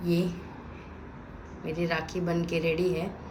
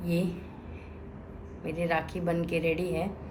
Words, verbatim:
ये मेरी राखी बन के रेडी है।